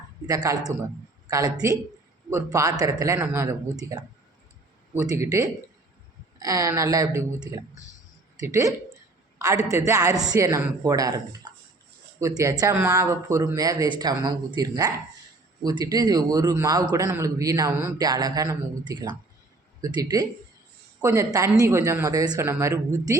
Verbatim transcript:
இதை கலத்துங்க. கலத்தி ஒரு பாத்திரத்தில் நம்ம அதை ஊற்றிக்கலாம். ஊற்றிக்கிட்டு நல்லா இப்படி ஊற்றிக்கலாம். ஊற்றிட்டு அடுத்தது அரிசியை நம்ம போட ஆரம்பிக்கலாம். ஊற்றியாச்சா மாவை பொறுமையாக வேஸ்ட்டாகாமல் ஊற்றிடுங்க. ஊற்றிட்டு ஒரு மாவு கூட நம்மளுக்கு வீணாகவும் இப்படி அழகாக நம்ம ஊற்றிக்கலாம். ஊற்றிட்டு கொஞ்சம் தண்ணி கொஞ்சம் முதவே சொன்ன மாதிரி ஊற்றி